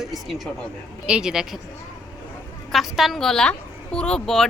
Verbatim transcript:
Screenshot হবে। এই যে দেখেন কাফতান গলা, পুরো বডি